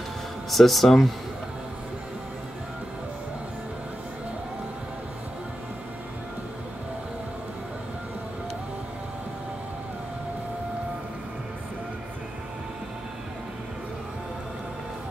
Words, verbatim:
system.